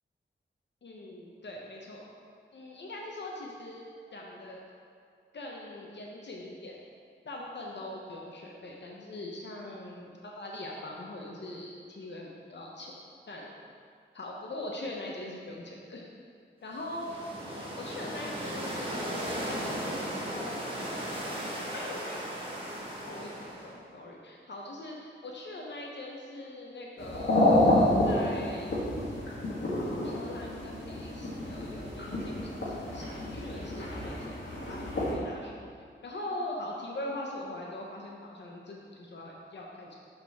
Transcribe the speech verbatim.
嗯，对，没错。嗯，应该是说，其实讲的更严谨一点，大部分都不用学费，但是像巴巴利亚邦或者是 T U M 都要钱。但好，不过我去的那一间是不用钱的。然后我去的那一，sorry，好，就是我去的那一间是那个在荷兰跟比利时的边境城市，去的是那一间法国大学。然后好，题外话是我回来之后发现，它好像这集就说要要开始